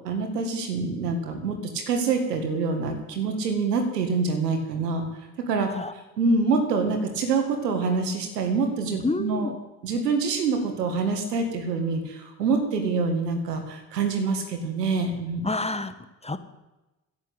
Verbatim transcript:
あなた自身なんかもっと近づいてるような気持ちになっているんじゃないかな。だから、うん、もっとなんか違うことをお話ししたい、もっと自分の自分自身のことをお話したいというふうに思っているようになんか感じますけどね。ああ、そ